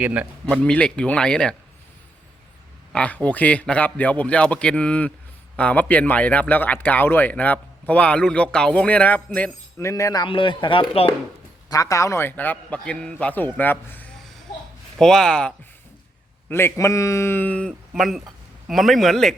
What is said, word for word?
เนี่ยมันมีเหล็กอยู่ข้างในเนี่ยอ่ะโอเคนะครับเดี๋ยวผมจะเอาปลั๊กอินอ่ามาเปลี่ยนใหม่นะครับแล้วก็อัดกาวด้วยนะครับเพราะว่ารุ่นเก่าๆพวกนี้นะครับเน้นเน้นแนะนำเลยนะครับต้องทากาวหน่อยนะครับปลั๊กอินฝาสูบนะครับเพราะว่าเหล็กมันมันมันไม่เหมือนเหล็ก